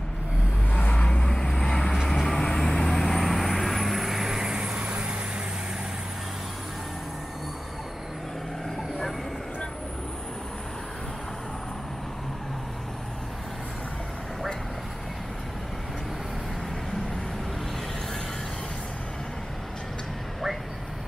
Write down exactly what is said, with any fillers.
Wait.